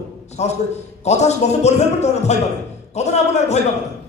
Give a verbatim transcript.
সাহস করে কথা বলবে বলে ফেলবে, তখন ভয় পাবে। কথা না বলে আর ভয় পাবে না।